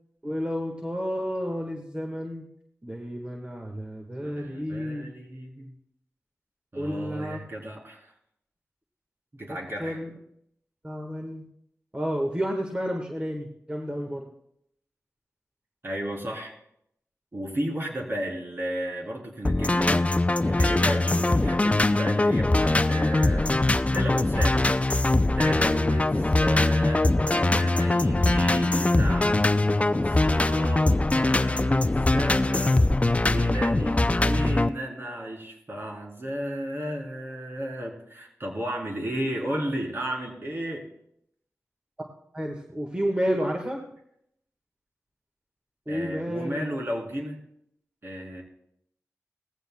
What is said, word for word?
ولو طال الزمن دايما على على بالي. بالي. كل اه يا عم جدع، جيت على فكر الجرح. عملي. اه وفي واحدة اسمها انا مش اناني جامدة قوي برضه. ايوه صح. وفي واحده بقى ال- برضه كانت جميله، اللي هي الحته دي بقى اللي هي بتاعت آه، انت لو انسان، انت لو انسان واناني تعال نسرح تلاقي علينا نعيش في عذاب. طب واعمل ايه؟ قول لي اعمل ايه؟ عارف وفي وماله عارفها. آه وماله. وماله لو جينا. آه